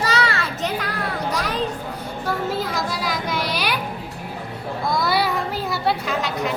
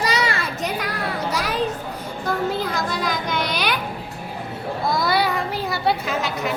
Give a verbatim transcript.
guys तो हम यहाँ पर आ गए हैं और हम यहाँ पर खाना खाने